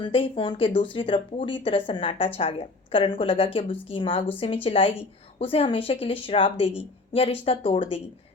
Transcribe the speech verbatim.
सुनते ही फोन के दूसरी तरफ पूरी तरह सन्नाटा छा गया। करण को लगा कि अब उसकी माँ गुस्से में चिल्लाएगी, उसे हमेशा के लिए श्राप देगी या रिश्ता तोड़ देगी।